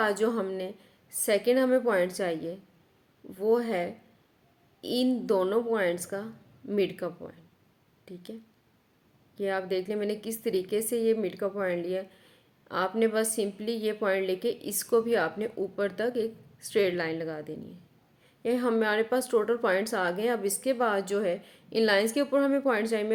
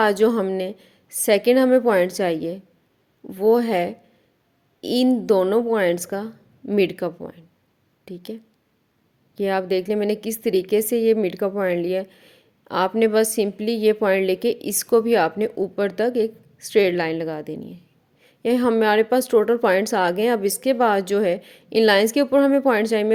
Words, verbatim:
जो हमने सेकंड हमें पॉइंट चाहिए वो है इन दोनों पॉइंट्स का मिड का पॉइंट। ठीक है, ये आप देख लें मैंने किस तरीके से ये मिड का पॉइंट लिया है। आपने बस सिंपली ये पॉइंट लेके इसको भी आपने ऊपर तक एक स्ट्रेट लाइन लगा देनी है। ये हमारे पास टोटल पॉइंट्स आ गए हैं। अब इसके बाद जो है इन लाइंस के ऊपर हमें पॉइंट चाहिए।